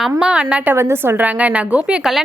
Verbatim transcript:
அம்மா அண்ணாட்ட வந்து சொல்கிறாங்க, நான் கோபியை கல்யாணம்